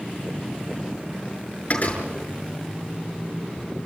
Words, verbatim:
(no speech)